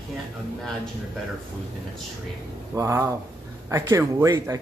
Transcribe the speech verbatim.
Can't imagine a better food than Extreme. Wow. I can't wait. I